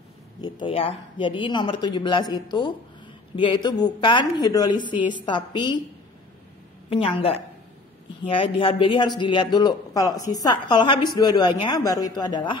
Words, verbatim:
gitu ya. Jadi nomor tujuh belas itu dia itu bukan hidrolisis tapi penyangga. Ya, di, jadi harus dilihat dulu. Kalau sisa, kalau habis dua-duanya baru itu adalah